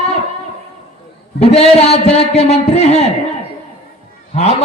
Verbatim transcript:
विजय राज्य के मंत्री हैं हम।